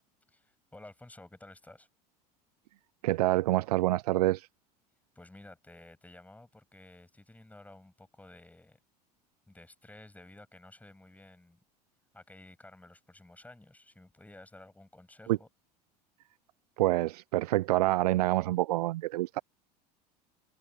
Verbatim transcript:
Hola Alfonso, ¿qué tal estás? ¿Qué tal? ¿Cómo estás? Buenas tardes. Pues mira, te, te llamaba porque estoy teniendo ahora un poco de, de estrés debido a que no sé muy bien a qué dedicarme los próximos años. Si me podías dar algún Uy, consejo. pues perfecto. Ahora, ahora indagamos un poco en qué te gusta.